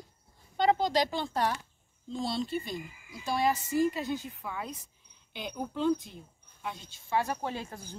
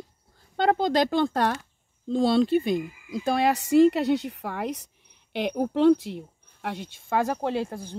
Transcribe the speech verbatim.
para poder plantar no ano que vem. Então é assim que a gente faz é, o plantio. A gente faz a colheita dos